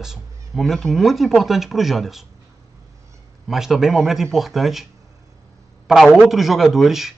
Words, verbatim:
Momento muito importante para o Janderson. Mas também momento importante para outros jogadores